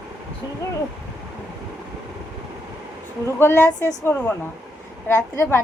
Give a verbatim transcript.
শুরু করবো শুরু করলে আর শেষ করবো না রাত্রে।